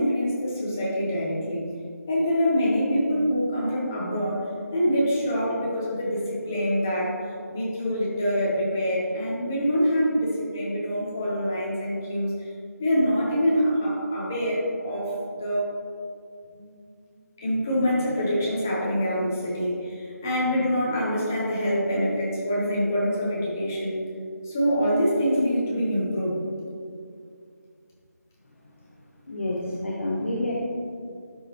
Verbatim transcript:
influence the society directly. Like there are many people who come from abroad and get shocked because of the discipline that we throw litter everywhere, and we do not have discipline. We don't follow lines and cues. We are not even a- aware of the improvements and projections happening around the city, and we do not understand the health benefits, what is the importance of education. So all these things need to be improved. Yes, I completely